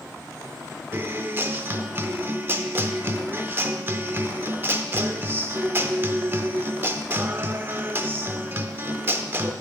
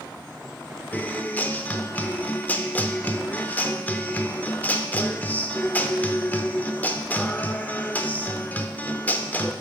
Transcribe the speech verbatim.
(no speech)